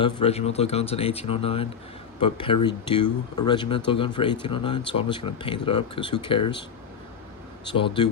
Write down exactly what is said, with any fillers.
regimental guns in eighteen oh nine, but Perry do a regimental gun for eighteen oh nine, so I'm just going to paint it up because who cares? So I'll do